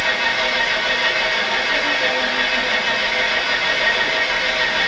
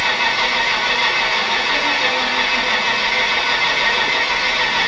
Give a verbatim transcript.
(no speech)